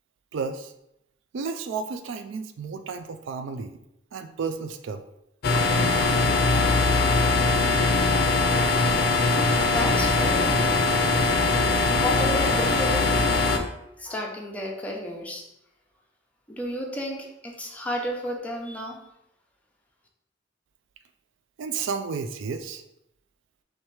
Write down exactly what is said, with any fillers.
Plus, less office time means more time for family and personal stuff. That's true. What about the youth starting their careers? Do you think it's harder for them now? In some ways, yes.